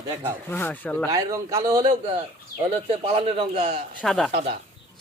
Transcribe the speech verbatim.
দেখাও মাশাআল্লাহ গায়ের রং কালো হলেও হলো হচ্ছে পালানের রং সাদা সাদা